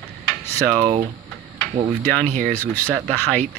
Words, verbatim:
So what we've done here is we've set the height